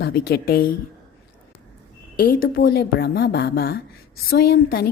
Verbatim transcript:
ഭവിക്കട്ടെ. ഏതുപോലെ ബ്രഹ്മബാബ സ്വയം തനിക്ക്